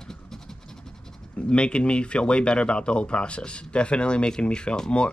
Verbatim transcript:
making me feel way better about the whole process. Definitely making me feel more